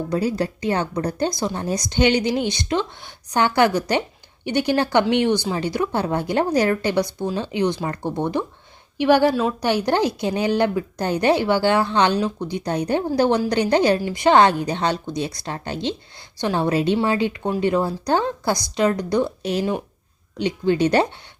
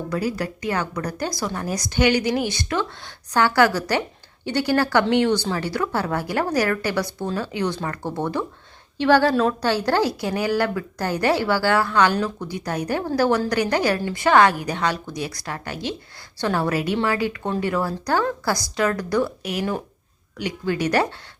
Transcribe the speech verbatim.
ಹೋಗಬೇಡಿ, ಗಟ್ಟಿ ಆಗಿಬಿಡುತ್ತೆ. ಸೊ ನಾನು ಎಷ್ಟು ಹೇಳಿದ್ದೀನಿ ಇಷ್ಟು ಸಾಕಾಗುತ್ತೆ. ಇದಕ್ಕಿಂತ ಕಮ್ಮಿ ಯೂಸ್ ಮಾಡಿದರೂ ಪರವಾಗಿಲ್ಲ, ಒಂದು ಎರಡು ಟೇಬಲ್ ಸ್ಪೂನ್ ಯೂಸ್ ಮಾಡ್ಕೋಬೋದು. ಇವಾಗ ನೋಡ್ತಾ ಇದ್ರೆ ಈ ಕೆನೆ ಎಲ್ಲ ಬಿಡ್ತಾ ಇದೆ. ಇವಾಗ ಹಾಲನ್ನು ಕುದೀತಾ ಇದೆ. ಒಂದು ಒಂದರಿಂದ ಎರಡು ನಿಮಿಷ ಆಗಿದೆ ಹಾಲು ಕುದಿಯೋಕ್ಕೆ ಸ್ಟಾರ್ಟ್ ಆಗಿ. ಸೊ ನಾವು ರೆಡಿ ಮಾಡಿ ಇಟ್ಕೊಂಡಿರೋವಂಥ ಕಸ್ಟರ್ಡ್ದು ಏನು ಲಿಕ್ವಿಡ್ ಇದೆ